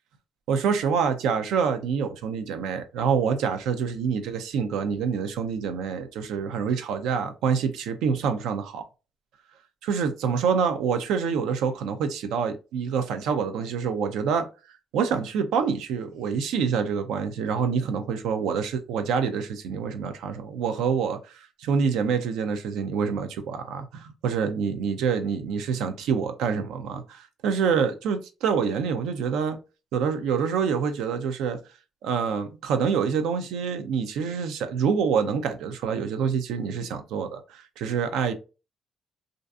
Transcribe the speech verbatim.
我说实话，假设你有兄弟姐妹，然后我假设就是以你这个性格，你跟你的兄弟姐妹就是很容易吵架，关系其实并算不上的好。就是怎么说呢？我确实有的时候可能会起到一个反效果的东西，就是我觉得我想去帮你去维系一下这个关系，然后你可能会说我的事，我家里的事情你为什么要插手？我和我兄弟姐妹之间的事情你为什么要去管啊？或者你你这你你是想替我干什么吗？但是就是在我眼里，我就觉得有的有的时候也会觉得就是。呃，可能有一些东西你其实是想，如果我能感觉得出来，有些东西其实你是想做的，只是碍